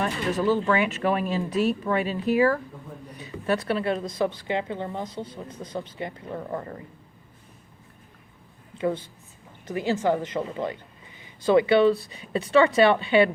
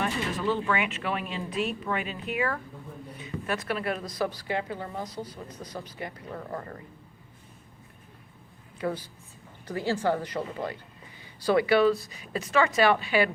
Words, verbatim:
There's a little branch going in deep right in here. That's going to go to the subscapular muscle. So it's the subscapular artery. It goes to the inside of the shoulder blade. So it goes, it starts out head